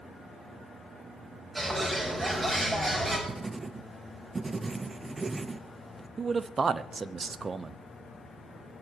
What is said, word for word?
Who would have thought it, said Missus Coleman.